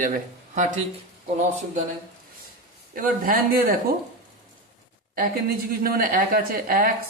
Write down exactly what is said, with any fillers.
যাবে। হ্যাঁ ঠিক, কোনো অসুবিধা নেই। এবার ধ্যান দিয়ে দেখো, একের নিচে কিছু না, মানে এক আছে, এক